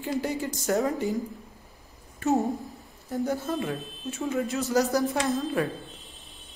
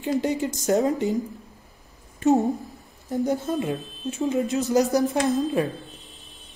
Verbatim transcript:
we can take it seventeen, two and then one hundred, which will reduce less than five hundred.